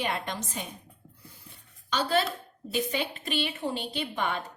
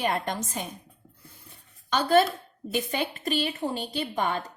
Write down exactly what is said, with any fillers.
Atoms हैं। अगर defect create होने के बाद